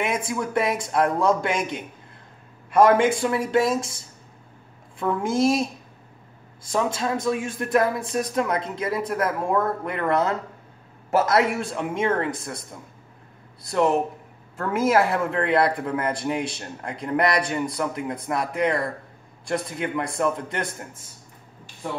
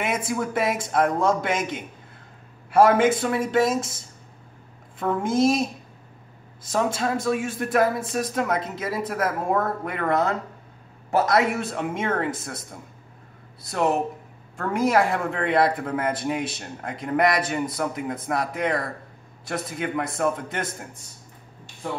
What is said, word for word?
Fancy with banks. I love banking. How I make so many banks? For me, sometimes I'll use the diamond system. I can get into that more later on. But I use a mirroring system. So for me, I have a very active imagination. I can imagine something that's not there just to give myself a distance.